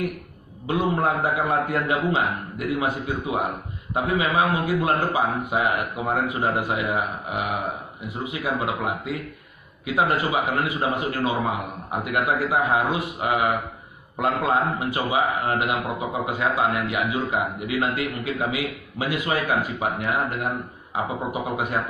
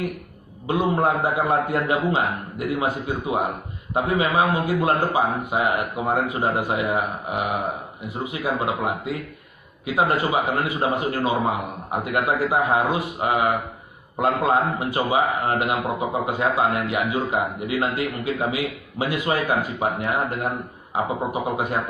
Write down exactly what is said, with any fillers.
belum mengadakan latihan gabungan, jadi masih virtual. Tapi memang mungkin bulan depan, saya kemarin sudah ada saya uh, instruksikan pada pelatih, kita sudah coba karena ini sudah masuk new normal. Arti kata kita harus uh, pelan-pelan mencoba uh, dengan protokol kesehatan yang dianjurkan. Jadi nanti mungkin kami menyesuaikan sifatnya dengan apa protokol kesehatan